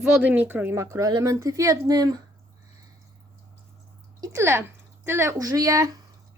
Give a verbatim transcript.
wody, mikro i makroelementy w jednym. I tyle. Tyle użyję.